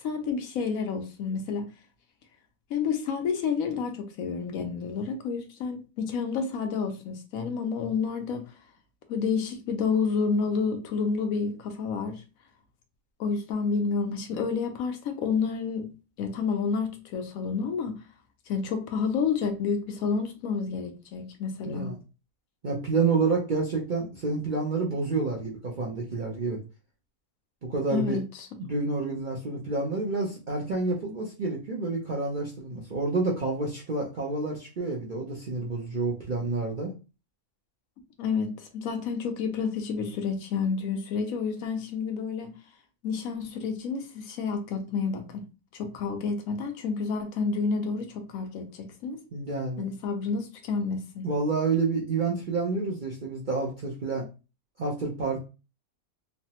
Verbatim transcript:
sade bir şeyler olsun. Mesela yani böyle sade şeyleri daha çok seviyorum genel olarak. O yüzden nikahımda sade olsun isterim ama onlarda böyle değişik bir davul zurnalı, tulumlu bir kafa var. O yüzden bilmiyorum. Şimdi öyle yaparsak onların ya tamam onlar tutuyor salonu ama yani çok pahalı olacak. Büyük bir salon tutmamız gerekecek mesela. Ya, ya plan olarak gerçekten senin planları bozuyorlar gibi, kafandakiler gibi. Bu kadar bir Evet. düğün organizasyonu planları biraz erken yapılması gerekiyor. Böyle kararlaştırılması. Orada da kavga çıkla- kavgalar çıkıyor ya, bir de o da sinir bozucu o planlarda. Evet. Zaten çok yıpratıcı bir süreç yani düğün süreci. O yüzden şimdi böyle nişan sürecini siz şey atlatmaya bakın. Çok kavga etmeden. Çünkü zaten düğüne doğru çok kavga edeceksiniz. Yani Hani sabrınız tükenmesin. vallahi öyle bir event planlıyoruz da işte biz de after plan, after party